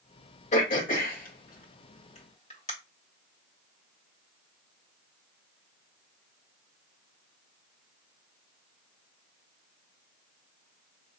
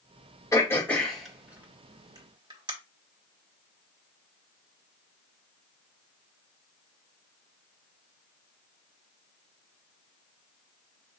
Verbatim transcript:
(no speech)